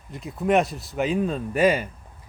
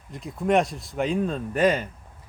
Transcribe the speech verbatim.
이렇게 구매하실 수가 있는데